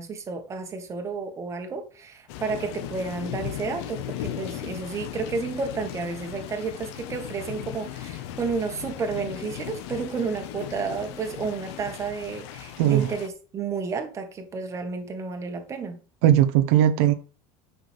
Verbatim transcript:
aseso- asesor o, o algo para que te puedan dar ese dato, porque pues eso sí creo que es importante. A veces hay tarjetas que te ofrecen como con unos super beneficios, pero con una cuota pues o una tasa de, de Mm, interés muy alta que pues realmente no vale la pena. Pues yo creo que ya tengo.